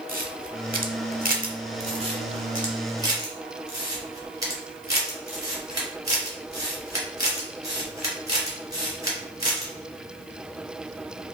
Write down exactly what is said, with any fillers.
(no speech)